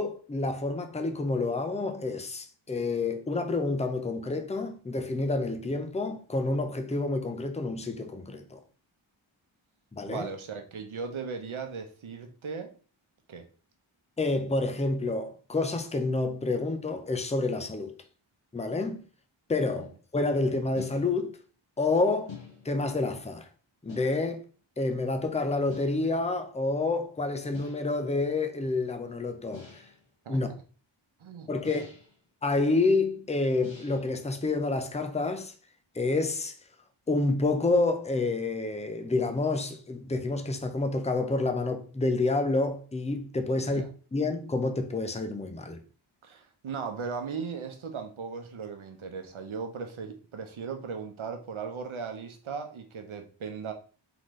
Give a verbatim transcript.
La forma tal y como lo hago es eh, una pregunta muy concreta, definida en el tiempo, con un objetivo muy concreto en un sitio concreto. Vale, o ¿Vale? sea que yo debería decirte qué. Eh, por ejemplo, cosas que no pregunto es sobre la salud, ¿vale? Pero fuera del tema de salud o temas del azar, de eh, me va a tocar la lotería o cuál es el número de la Bonoloto. No, porque ahí eh, lo que le estás pidiendo a las cartas es un poco, eh, digamos, decimos que está como tocado por la mano del diablo y te puede Sí. salir bien como te puede salir muy mal. No, pero a mí esto tampoco es lo que me interesa. Yo prefe- prefiero preguntar por algo realista y que dependa.